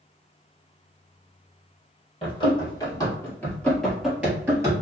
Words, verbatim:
(no speech)